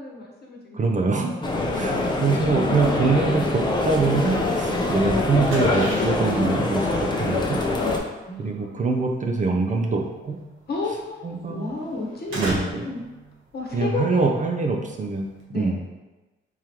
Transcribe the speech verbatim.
그런가요? 그래서 그냥 공부를 더 하다 보면 공부를 알게 되는 그리고 그런 것들에서 영감도 얻고 와 멋지다. 네. 와, 그냥 할 일 할 일 없으면 네.